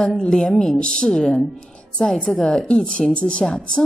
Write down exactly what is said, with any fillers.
怜悯世人，在这个疫情之下，这